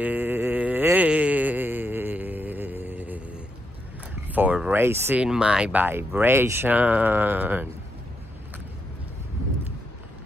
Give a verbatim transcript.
For raising my vibration.